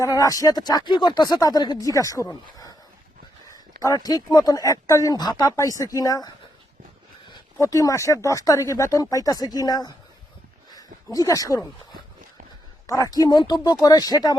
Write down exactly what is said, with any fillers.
যারা রাশিয়াতে চাকরি করতেছে তাদেরকে জিজ্ঞাসা করুন তারা ঠিক মতন একটা দিন ভাতা পাইছে কিনা, প্রতি মাসের দশ তারিখে বেতন পাইতেছে কিনা জিজ্ঞাসা করুন। তারা কি মন্তব্য করে সেটা